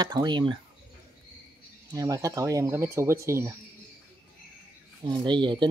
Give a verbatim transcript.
khách hỏi em nè, nghe ba khách hỏi em cái Mitsubishi nè, để về tính